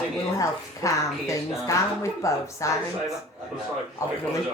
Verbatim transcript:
It will help calm things down with both sides of the